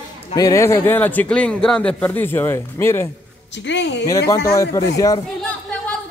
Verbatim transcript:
Mire, ese que tiene la Chiclín, gran desperdicio, ve. Mire. Chiclín. Mire cuánto va a desperdiciar.